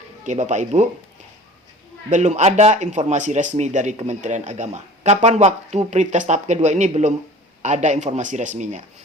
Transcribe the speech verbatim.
Oke Bapak Ibu, belum ada informasi resmi dari Kementerian Agama. Kapan waktu pretest tahap kedua ini belum ada informasi resminya.